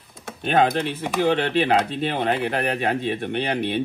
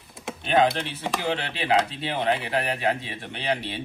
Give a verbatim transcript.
你好，这里是 Q 二的电脑。今天我来给大家讲解怎么样粘